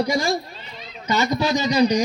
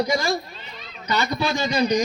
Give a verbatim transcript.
ఓకేనా? కాకపోతే ఏంటంటే